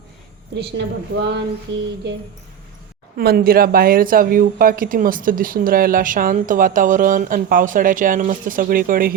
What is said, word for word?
कृष्ण भगवान की जय. मंदिराबाहेरचा व्ह्यू पा किती मस्त दिसून राहिला. शांत वातावरण आणि पावसाळ्याच्या आणि मस्त सगळीकडे